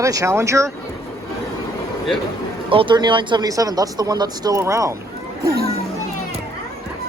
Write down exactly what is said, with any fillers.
A Challenger? Yep. Oh, thirty-nine seventy-seven. That's the one that's still around.